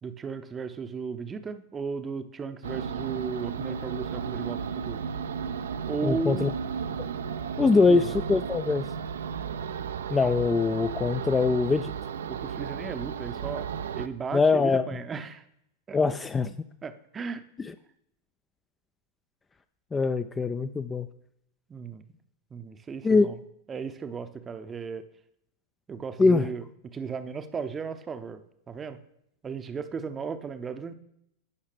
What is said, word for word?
Do Trunks versus o Vegeta? Ou do Trunks versus o a primeira forma do céu quando ele volta pro futuro? Ou... Contra... Os dois, os dois talvez. Não, o contra o Vegeta. O Freeza nem é luta, ele só... Ele bate não, e ele é... apanha. Nossa. Ai, cara, muito bom. Hum, isso aí é bom. É isso que eu gosto, cara. É... Eu gosto hum. de utilizar a minha nostalgia a nosso favor. Tá vendo? A gente vê as coisas novas pra lembrar dos